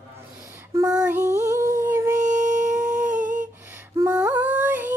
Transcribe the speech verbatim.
माही वे माही